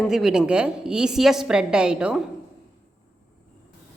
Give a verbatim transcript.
வந்து விடுங்க, ஈஸியாக ஸ்ப்ரெட் ஆகிடும்.